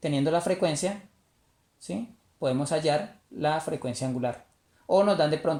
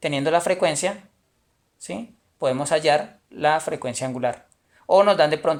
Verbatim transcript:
teniendo la frecuencia, ¿sí?, podemos hallar la frecuencia angular. O nos dan de pronto